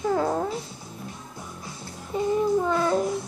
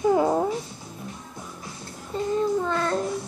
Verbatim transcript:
Aww. Anyone?